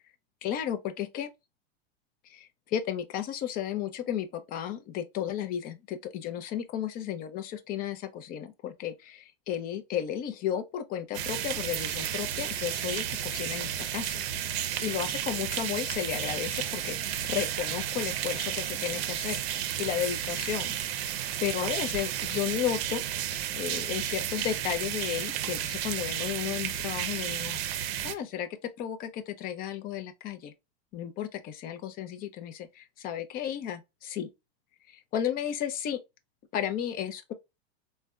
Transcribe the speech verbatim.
Claro, porque es que, fíjate, en mi casa sucede mucho que mi papá, de toda la vida, de to- y yo no sé ni cómo ese señor no se obstina de esa cocina, porque él, él eligió por cuenta propia, por decisión propia, yo soy el que cocina en esta casa. Y lo hace con mucho amor y se le agradece porque reconozco el esfuerzo que se tiene que hacer y la dedicación. Pero a veces yo noto eh, en ciertos detalles de él, que entonces cuando vengo de uno de mis trabajos le digo, ah, ¿será que te provoca que te traiga algo de la calle? No importa que sea algo sencillito. Y me dice, ¿sabe qué, hija? Sí. Cuando él me dice sí, para mí es